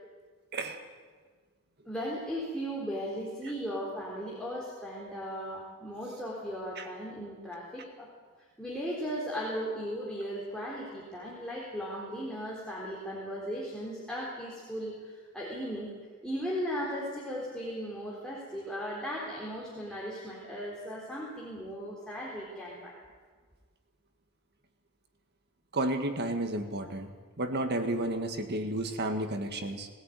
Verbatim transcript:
Well, if you barely see your family or spend uh, most of your time in traffic, uh, villages allow you real quality time like long dinners, family conversations, a peaceful uh, evening. Even uh, festivals feel more festive. Uh, that emotional nourishment is uh, something no salary can buy. Quality time is important, but not everyone in a city lose family connections.